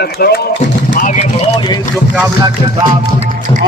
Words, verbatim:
करो, आगे बढ़ो, यही शुभकामना के साथ।